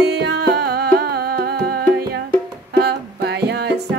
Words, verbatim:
आया अब आया